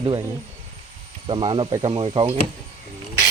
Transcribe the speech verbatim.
ด้วยนี่ประมาณว่าไปขโมยเขาไง